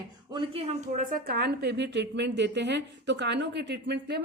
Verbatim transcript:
उनके हम थोड़ा सा कान पे भी ट्रीटमेंट देते हैं। तो कानों के ट्रीटमेंट के लिए